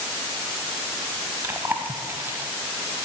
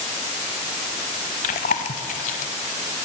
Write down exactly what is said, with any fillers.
(no speech)